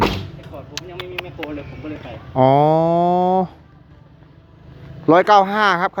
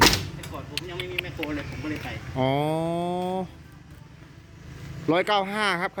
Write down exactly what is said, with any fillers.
แต่ก่อนผมยังไม่มีแมคโครเลยผมก็เลยไปอ๋อร้อยเก้าห้าครับ